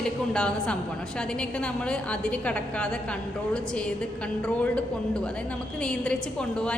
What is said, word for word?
മനുഷ്യർക്ക് ഉണ്ടാകുന്ന സംഭവമാണ്. പക്ഷെ അതിനെയൊക്കെ നമ്മൾ അതിര് കടക്കാതെ കൺട്രോൾ ചെയ്ത് കൺട്രോൾഡ് കൊണ്ടുപോകുക, അതായത് നമുക്ക് നിയന്ത്രിച്ച് കൊണ്ടുപോകാൻ